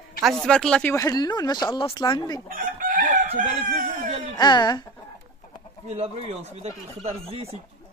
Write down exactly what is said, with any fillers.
عرفتي تبارك الله فيه واحد اللون ما شاء الله وصل عندي. تيبان لك فيه جوج ديال اللي اه فيه لا بريونس بداك الخضر الزيتي.